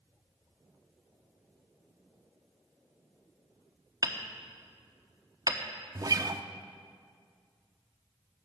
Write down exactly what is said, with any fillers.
(no speech)